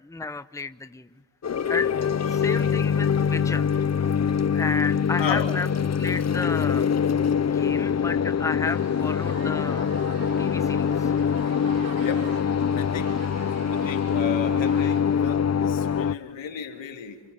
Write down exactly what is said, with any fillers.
Never played the game. And same thing with Witcher. And I have Oh, never played the game, but I have followed the T V series. yep. I think I think uh, Henry uh, is really, really, really